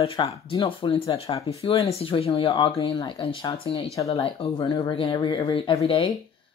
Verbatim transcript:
a trap. Do not fall into that trap. If you're in a situation where you're arguing like and shouting at each other like over and over again every every every day,